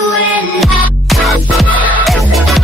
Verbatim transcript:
(no speech)